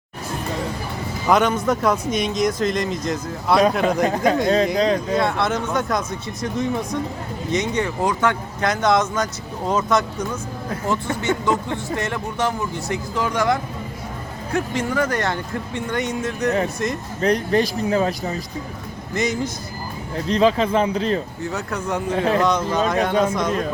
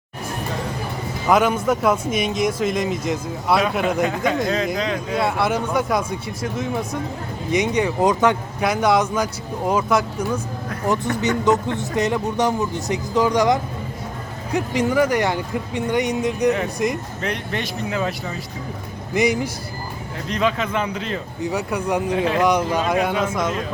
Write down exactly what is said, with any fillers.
Aramızda kalsın, yengeye söylemeyeceğiz. Ankara'daydı değil mi? Evet, Yenge, evet, evet, ya evet. Aramızda kalsın, kimse duymasın. Yenge ortak, kendi ağzından çıktı. Ortaktınız. otuz bin dokuz yüz T L buradan vurdu. sekiz de orada var. kırk bin lira da yani. kırk bin lira indirdi evet. Hüseyin. beş binde başlamıştık. Neymiş? Viva kazandırıyor. Viva kazandırıyor. Evet, vallahi Viva ayağına kazandırıyor. Sağlık.